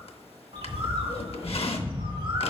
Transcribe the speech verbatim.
(no speech)